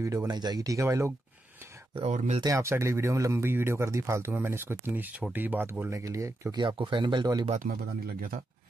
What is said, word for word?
Video बनाई जाएगी। ठीक है भाई लोग, और मिलते हैं आपसे अगली वीडियो में। लंबी वीडियो कर दी फालतू में मैंने इसको, इतनी छोटी बात बोलने के लिए, क्योंकि आपको फैन बेल्ट वाली बात मैं बताने लग गया था।